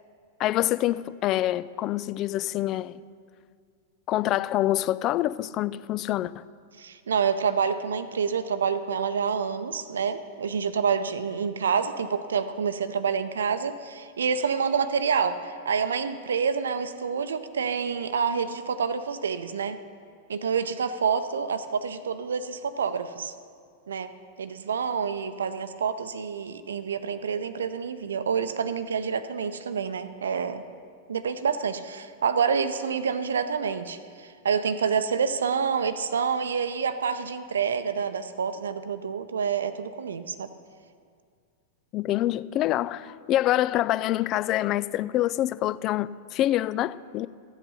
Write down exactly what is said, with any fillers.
Aí você tem, é, como se diz assim, é, contrato com alguns fotógrafos? Como que funciona? Não, eu trabalho para uma empresa, eu trabalho com ela já há anos, né? Hoje em dia eu trabalho de- em casa, tem pouco tempo que eu comecei a trabalhar em casa, e eles só me mandam material. Aí é uma empresa, né, um estúdio que tem a rede de fotógrafos deles, né? Então eu edito a foto, as fotos de todos esses fotógrafos, né? Eles vão e fazem as fotos e envia para a empresa, a empresa me envia. Ou eles podem me enviar diretamente também, né? É, depende bastante. Agora eles estão me enviando diretamente. Aí eu tenho que fazer a seleção, edição, e aí a parte de entrega da- das fotos, né, do produto é, é tudo comigo, sabe? Entendi, que legal. E agora trabalhando em casa é mais tranquilo assim? Você falou que tem um filhos, né?